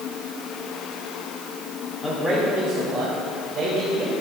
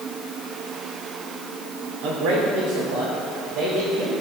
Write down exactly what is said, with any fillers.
A great police of luck. They did